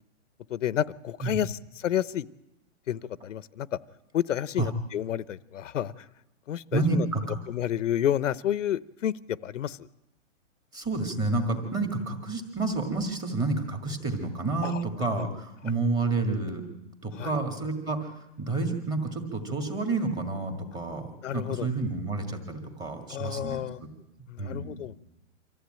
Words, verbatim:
ことで、なんか誤解やすされやすい点とかってありますか？なんか、こいつ怪しいなっああ。て思われたりとか、この人大丈夫なんだろうかって何かか思われるような、そういう雰囲気ってやっぱあります？そうですね、なんか何か隠しまずはまず一つ何か隠してるのかなああ、とか思われるとはい。か、それか、だいじなんかちょっと調子悪いのかなとか、なんかそういうなるほど。風に思われちゃったりとかしますね。ああ、うん。なるほど。